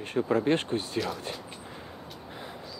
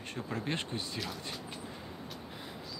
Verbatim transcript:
Еще пробежку сделать.